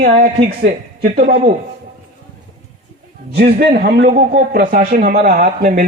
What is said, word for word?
आया ठीक से। चित्तो बाबू, जिस दिन हम लोगों को प्रशासन हमारा हाथ में मिल